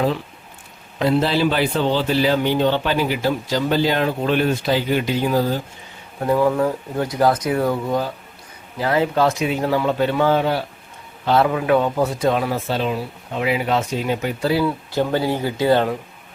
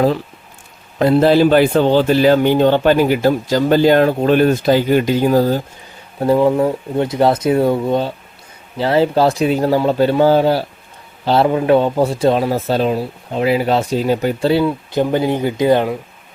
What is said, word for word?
എന്തായാലും പൈസ പോകത്തില്ല, മീൻ ഉറപ്പായിട്ടും കിട്ടും. ചെമ്പല്ലിയാണ് കൂടുതൽ സ്ട്രൈക്ക് കിട്ടിയിരിക്കുന്നത്. അപ്പോൾ നിങ്ങളൊന്ന് ഇത് വെച്ച് കാസ്റ്റ് ചെയ്ത് നോക്കുക. ഞാൻ കാസ്റ്റ് ചെയ്തിരിക്കുന്നത് നമ്മളെ പെരുമാറ ഹാർബറിൻ്റെ ഓപ്പോസിറ്റ് കാണുന്ന സ്ഥലമാണ്, അവിടെയാണ് കാസ്റ്റ് ചെയ്യുന്നത്. അപ്പോൾ ഇത്രയും ചെമ്പല്ലി എനിക്ക് കിട്ടിയതാണ്.